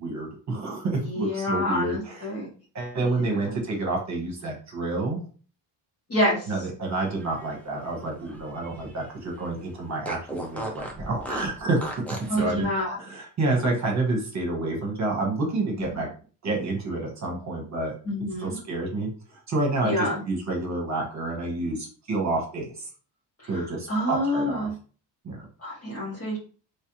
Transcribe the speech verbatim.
weird. It looks so Yeah, weird. honestly. And then when they went to take it off, they used that drill. Now they Yes. and I did not like that. I was like, "Ooh, no, I don't like that 'cause you're going into my actual nail right now." Oh, So I didn't yeah. Yeah, so I kind of just stayed away from gel. I'm looking to get back get into it at some point, but it still Mhm. scares me. So right now I just Yeah. use regular lacquer and I use peel off base. So it just pops right off. Oh. Yeah. Oh, man, I'm so